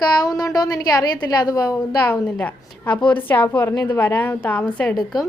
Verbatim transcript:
ആവുന്നുണ്ടോ എന്ന് എനിക്ക് അറിയത്തില്ല, അത് ഇതാവുന്നില്ല. അപ്പോൾ ഒരു സ്റ്റാഫ് പറഞ്ഞു ഇത് വരാൻ താമസം എടുക്കും,